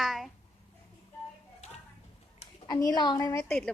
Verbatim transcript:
อันนี้ลองได้ไหมติดหรือ